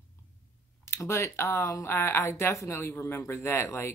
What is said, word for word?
But um, I, I definitely remember that. Like,